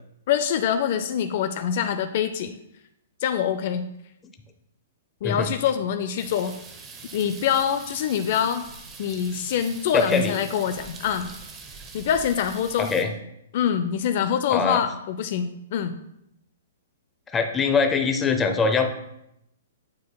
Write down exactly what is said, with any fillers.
认识的，或者是你跟我讲一下他的背景，这样我 OK。你要去做什么，你去做，你不要就是你不要你先做了你才来跟我讲啊，你不要先斩后奏。OK。嗯，你先斩后奏的话，啊、我不行。嗯。还另外一个意思是讲说要